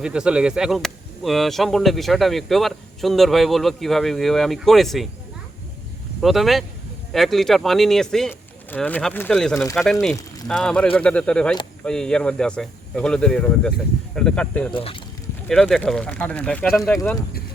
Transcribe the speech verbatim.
ভিতরে চলে গেছে। এখন সম্পূর্ণ বিষয়টা আমি একটু আবার সুন্দরভাবে বলবো কীভাবে আমি করেছি। প্রথমে এক লিটার পানি নিয়েছি, আমি হাফ লিটার নিয়েছিলাম, কাটেননি আমার ওই ব্যাগটা দিতে ভাই, ওই ইয়ের মধ্যে আছে, হলুদের ইয়ের মধ্যে আছে, এটা তো কাটতে হতো, এটাও দেখাবো, কাটেনটা একজন